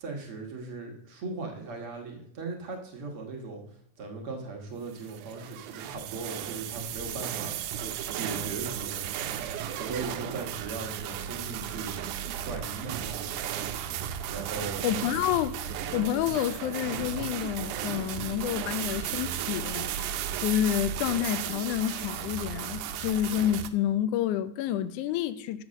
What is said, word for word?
暂时就是舒缓一下压力，但是它其实和那种咱们刚才说的几种方式其实差不多的，就是它没有办法解决什么，所以说暂时让这种心情去转移一下。然后我朋友，我朋友跟我说，就是说运动，嗯，能够把你的身体就是状态调整好一点，就是说你能够有更有精力去